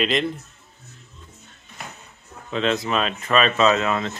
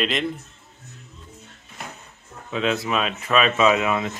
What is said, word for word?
But that's my tripod on the